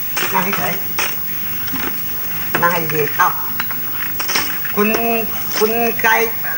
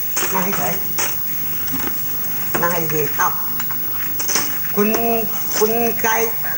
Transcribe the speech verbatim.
นั่งเฉยนั่งให้ดีเอ้าคุณคุณไก